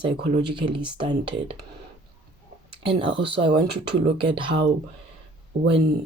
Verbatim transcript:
psychologically stunted. And also I want you to look at how when